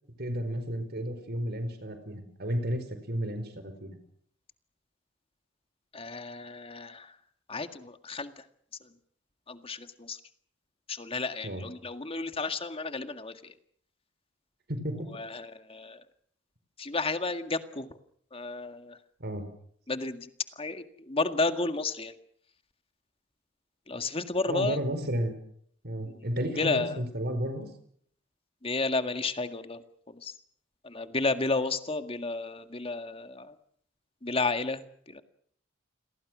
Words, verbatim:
تقدر مثلا تقدر في يوم من الايام تشتغل فيها، او انت نفسك في يوم من الايام تشتغل فيها؟ آه عادي بقى، خالدة مثلا، اكبر شركات في مصر. مش هقول لها لا يعني، لو اه. لو جم قالوا لي تعالى اشتغل معانا غالبا هوافق يعني. وفي بقى حاجه بقى جابكو، آه اه. بدر الدين، برضه ده جول مصر يعني. لو سافرت بره اه بره بقى، مصر يعني. اه، انت ليك حاجه اصلا بلا تطلعك بره مصر؟ بلا لا ماليش حاجه والله خالص. انا بلا بلا واسطه، بلا بلا بلا عائله، بلا